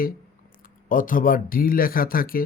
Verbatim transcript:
অথবা ডি লেখা থাকে